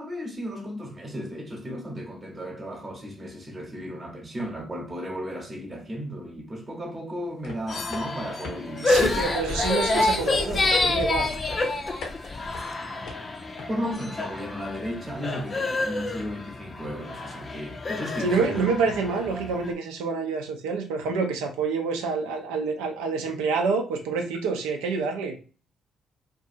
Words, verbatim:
A ver, sí, unos cuantos meses. De hecho, estoy bastante contento de haber trabajado seis meses y recibir una pensión, la cual podré volver a seguir haciendo. Y pues poco a poco me da ¿no? para poder ir. Por lo menos está gobierno a la derecha, no solo veinticinco euros. No, no me parece mal, lógicamente, que se suban ayudas sociales. Por ejemplo, que se apoye pues, al, al, al, al desempleado, pues pobrecito, sí hay que ayudarle.